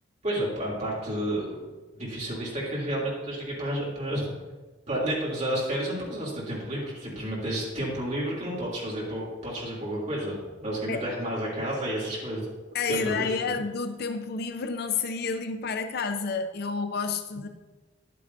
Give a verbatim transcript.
Pois, a a parte difícil disto é que realmente não tens ninguém para arranjar para para nem para gozar as férias, nem para gozar o teu tempo livre. Simplesmente tens tempo livre que não podes fazer pou podes fazer pouca coisa. Basicamente É arrumares a casa e essas coisas. A É mais isso. ideia do tempo livre não seria limpar a casa. Eu gosto de